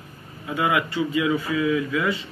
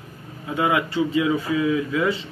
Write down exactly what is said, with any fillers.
هذا راه التوب ديالو في الباج.